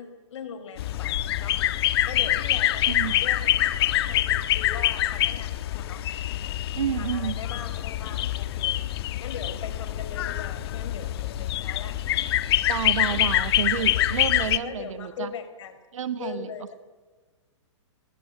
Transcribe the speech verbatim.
เรื่องโรงแรมก่อนเนาะก็เดี๋ยวที่อยากจะเป็นเรื่องดูว่าทำได้งานเนาะทำอะไรได้บ้างได้บ้างงั้นเดี๋ยวไปชมกันเลยดีกว่างั้นเดี๋ยวจะเป็นแล้วละได้ได้ได้โอเคพี่เริ่มเลยเริ่มเลยเดี๋ยวหนูจะเริ่มแพนเลย